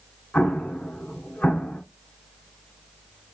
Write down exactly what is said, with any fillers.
(no speech)